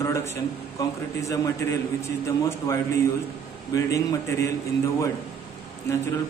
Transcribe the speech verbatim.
Introduction. Concrete is a material which is the most widely used building material in the world. Natural